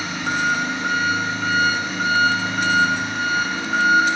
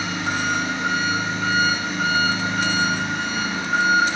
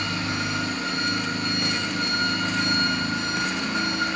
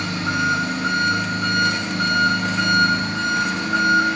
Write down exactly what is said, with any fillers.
(no speech)